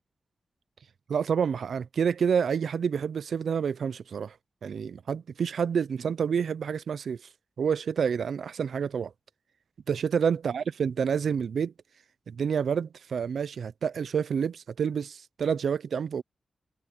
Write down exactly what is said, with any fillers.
لا طبعا، مح- كده كده اي حد بيحب الصيف ده ما بيفهمش بصراحه، يعني حد مفيش حد انسان طبيعي يحب حاجه اسمها صيف. هو الشتاء يا جدعان احسن حاجه طبعا. انت الشتاء ده انت عارف انت نازل من البيت، الدنيا برد، فماشي هتتقل شويه في اللبس، هتلبس ثلاث جواكت يا عم فوق.